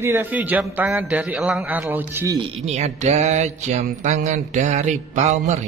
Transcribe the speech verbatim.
Di review jam tangan dari Elang Arloji. Ini ada jam tangan dari Palmer.